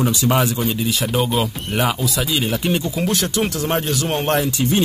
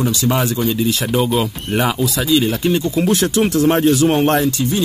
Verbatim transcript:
Msimbazi kwenye dirisha dogo la usajili. Lakini kukumbushe tu mtazamaji wa Zuma Online T V